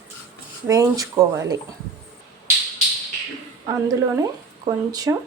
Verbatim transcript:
వేయించుకోవాలి. అందులోనే కొంచెం